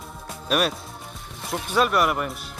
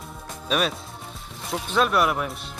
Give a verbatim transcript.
Evet. Çok güzel bir arabaymış.